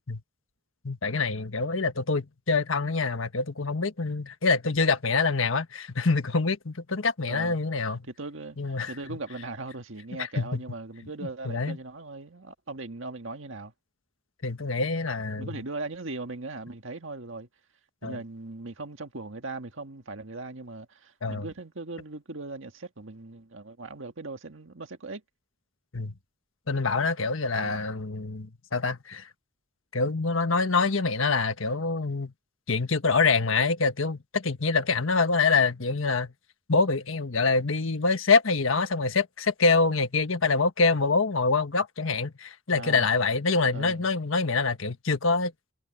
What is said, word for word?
Tại cái này kiểu ý là tôi tôi chơi thân ở nhà mà kiểu tôi cũng không biết, ý là tôi chưa gặp mẹ nó lần nào á nên tôi cũng không biết tính cách mẹ nó Ờ, như thế nào. thì tôi cứ- Nhưng mà thì tôi cũng gặp lần nào đâu, tôi chỉ nghe kể thôi, nhưng mà mình cứ đưa ra thì lời đấy, khuyên cho nó thôi. Ông định ông định nói như nào? thì tôi nghĩ là Mình có thể đưa ra những gì mà mình hả mình thấy thôi được rồi. ờ, Bây giờ mình không trong cuộc của người ta, mình không phải là người ta, nhưng mà mình ờ, cứ cứ cứ, cứ đưa ra nhận xét của mình ở ngoài ngoài cũng được, biết đâu sẽ nó sẽ có ích. ừ. Tôi nên bảo nó kiểu như Ừ. là sao ta, kiểu nó nói nói với mẹ nó là kiểu chuyện chưa có rõ ràng mà ấy, kiểu, kiểu tất nhiên chỉ là cái ảnh nó thôi, có thể là kiểu như là bố bị em gọi là đi với sếp hay gì đó, xong rồi sếp sếp kêu ngày kia chứ không phải là bố kêu, mà bố ngồi qua một góc chẳng hạn. Thế là kêu đại À, loại vậy, nói chung là nói ừ. nói nói với mẹ nó là kiểu chưa có